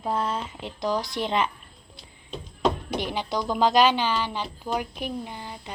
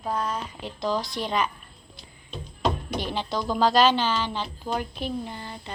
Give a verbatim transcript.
pa ito sira, hindi na to gumagana, not working na.